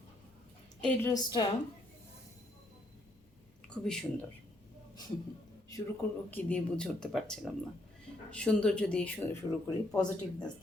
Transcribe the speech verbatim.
এই ড্রেসটা খুবই সুন্দর। শুরু করবো কি দিয়ে বুঝে উঠতে পারছিলাম না। সৌন্দর্য দিয়ে শুরু করি, পজিটিভনেস